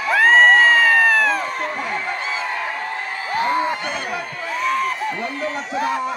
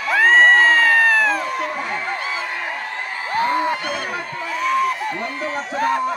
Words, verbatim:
ಒಂದು ಲಕ್ಷದ